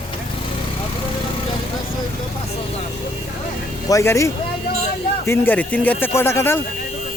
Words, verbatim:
কয় গাড়ি? তিন গাড়ি। তিন গাড়িতে কয়টা কাঁঠাল?